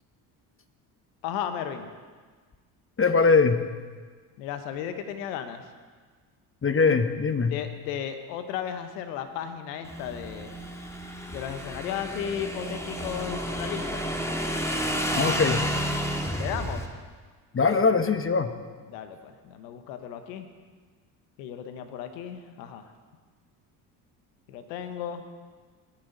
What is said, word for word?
Ajá, Mervin. Épale, Mira, ¿sabí de qué tenía ganas? ¿de qué? De, Dime. de otra vez hacer la página esta de, de los escenarios así hipotéticos rarísimos. Ok. ¿Le damos? Dale, dale, sí, sí va. Dale, pues, dame buscártelo aquí. Que yo lo tenía por aquí. Ajá. Aquí lo tengo.